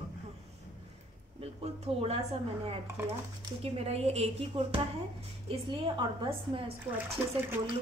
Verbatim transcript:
बिल्कुल थोड़ा सा मैंने ऐड किया क्योंकि मेरा ये एक ही कुर्ता है इसलिए, और बस मैं इसको अच्छे से घोल लूँ।